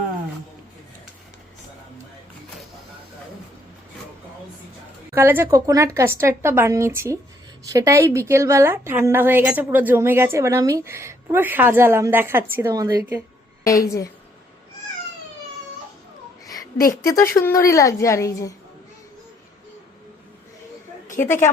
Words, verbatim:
সকালে যে কোকোনাট কাস্টার্ডটা বানিয়েছি সেটাই বিকেলবেলা ঠান্ডা হয়ে গেছে, পুরো জমে গেছে। এবার আমি পুরো সাজালাম, দেখাচ্ছি তোমাদেরকে। এই যে দেখতে তো সুন্দরই লাগছে, আর এই যে খেতে কেমন